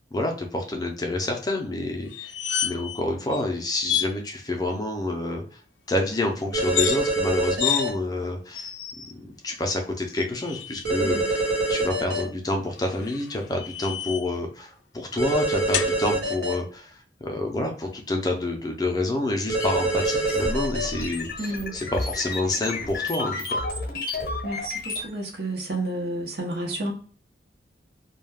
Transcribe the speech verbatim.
voilà, te porte un intérêt certain, mais mais encore une fois, et si jamais tu fais vraiment, heu, ta vie en fonction des autres, malheureusement, heu, tu passes à côté de quelque chose puisque tu vas perdre du temps pour ta famille, tu vas perdre du temps pour, heu, pour toi, tu vas perdre du temps pour, heu heu, voilà, pour tout un tas de de de raisons et juste par empathie finalement et c'est Mmh. c'est pas forcément sain pour toi en tout cas. Merci beaucoup parce que ça me ça me rassure